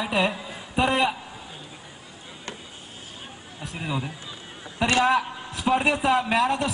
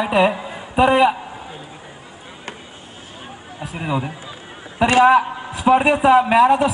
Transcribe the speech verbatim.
तर असे जाऊ दे. तर या स्पर्धेचा मॅन ऑफ द